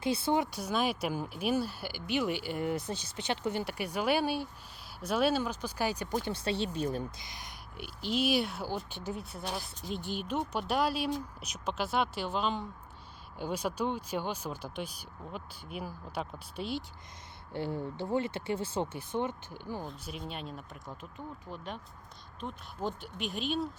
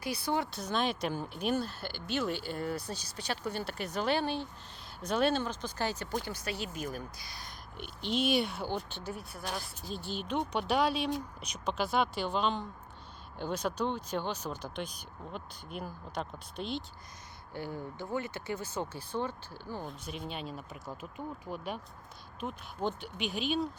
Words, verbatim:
Такий сорт, знаєте, він білий, значить, спочатку він такий зелений, зеленим розпускається, потім стає білим. І от дивіться, зараз відійду подалі, щоб показати вам висоту цього сорту. Тобто от він отак от стоїть, доволі такий високий сорт, ну, от в зрівнянні, наприклад, отут, от, да, тут. От Бігрін